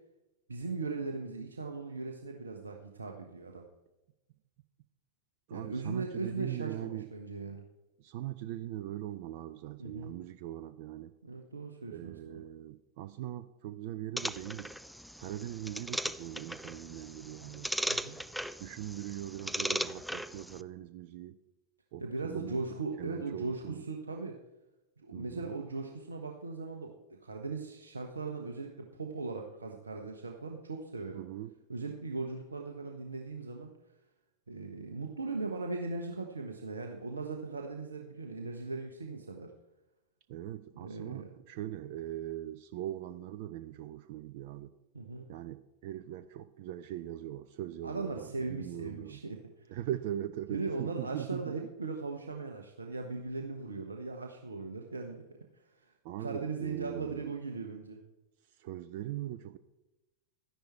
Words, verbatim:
bizim yörelerimize, İç Anadolu yöresine biraz daha hitap ediyor adam. Yani abi sanatçı dediğin yani yani. Sanatçı dediğin de böyle olmalı abi zaten ya, yani müzik olarak yani. Evet, doğru söylüyorsun. Ee, aslında bak çok güzel bir yere de değindik. Karadeniz müziği de çok iyi insan dinlendiriyor yani. Düşündürüyor, biraz böyle rahatlatıyor Karadeniz müziği. O e biraz da coşku, evet, coşkusu tabii. Mesela Hı-hı. o coşkusuna baktığın zaman da Karadeniz şarkılarından, özellikle pop olarak Karadeniz şarkılarını çok severim. Hı-hı. Özellikle yolculuklarda falan dinlediğim zaman e, mutlu oluyorum ve bana bir enerji katıyor mesela. Yani onlar zaten Karadenizler, biliyorsun, enerjileri yüksek insanlar. Evet, aslında ee, şöyle e, slow olanları da benim çok hoşuma gidiyor abi. Hı hı. Yani herifler çok güzel şey yazıyorlar, söz yazıyorlar. Aralar sevmiş sevmiş. Evet evet evet. Değil mi? Onların aşkları da hep böyle kavuşamayan aşklar. Ya birbirlerini vuruyorlar ya aşık oluyorlar. Yani abi, Karadeniz deyince akla direkt o geliyor bence. Sözleri böyle çok